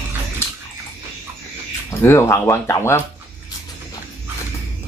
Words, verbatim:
Cái phần quan trọng á